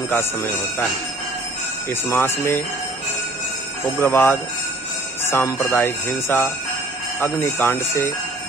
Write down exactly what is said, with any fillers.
का समय होता है। इस मास में उग्रवाद, सांप्रदायिक हिंसा, अग्निकांड से